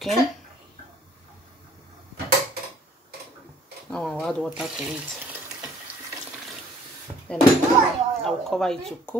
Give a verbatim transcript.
Okay. Now I'll add water to it. Then I'll cover it to cook.